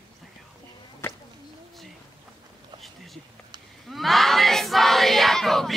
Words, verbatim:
Máme svaly jako